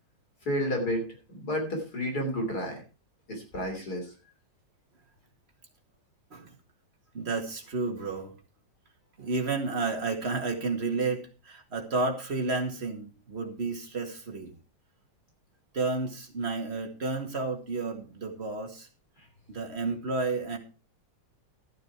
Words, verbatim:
Failed a bit, but the freedom to try is priceless. That's true, bro. Even I, I, can, I can relate. I thought freelancing would be stress free. Turns, ni- uh, turns out you're the boss, the employee, and